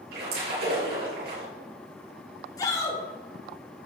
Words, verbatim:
(no speech)